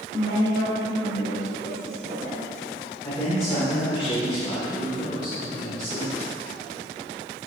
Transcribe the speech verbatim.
Ada yang sana bisa dispati terus.